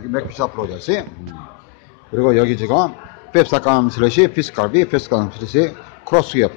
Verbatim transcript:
맥피사 프로젝트. 음. 그리고 여기 지금 펩사감 슬래시 피스칼비, 피스칼감 슬래시 크로스기업.